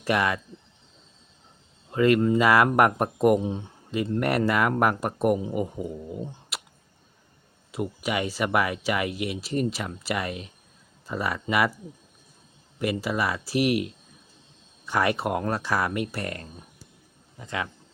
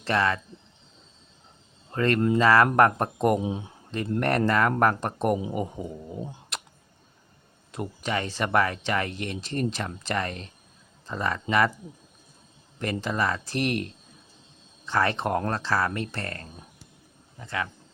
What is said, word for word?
อากาศริมน้ำบางปะกงริมแม่น้ำบางปะกงโอ้โหถูกใจสบายใจเย็นชื่นฉ่ำใจตลาดนัดเป็นตลาดที่ขายของราคาไม่แพงนะครับ